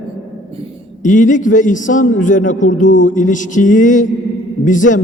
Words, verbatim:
iyilik ve ihsan üzerine kurduğu ilişkiyi bize